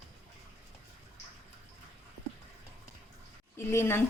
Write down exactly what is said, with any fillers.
ಇಲ್ಲಿ ನಾನು